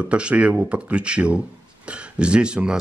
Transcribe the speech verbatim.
Так что я его подключил. Здесь у нас